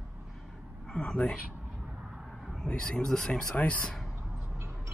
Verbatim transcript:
Oh, they, they seems the same size.